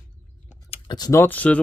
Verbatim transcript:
It's not suitable